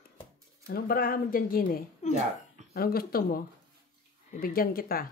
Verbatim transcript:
Anong barahan mo dyan, Gine? Yeah. Anong gusto mo? Ibigyan kita.